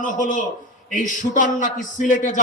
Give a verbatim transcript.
হলো এই শুটার নাকি সিলেটে